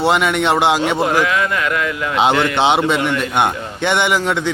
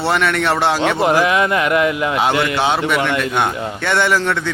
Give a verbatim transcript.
പോകാനാണെങ്കിൽ അവിടെ അങ്ങേ അവർ കാറും വരുന്നുണ്ട്. ആ ഏതായാലും ഇങ്ങോട്ട്